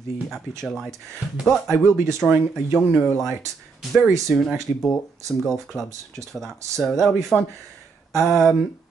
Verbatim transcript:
the Aputure Light. But I will be destroying a Yongnuo Light very soon. I actually bought some golf clubs just for that, so that'll be fun. Um,